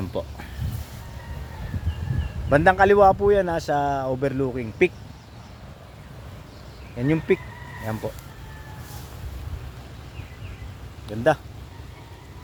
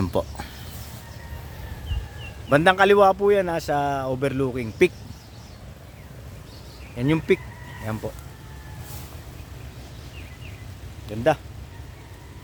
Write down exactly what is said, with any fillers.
po. Bandang kaliwa po yan ha, sa overlooking peak. Yan yung peak. Yan po. Ganda.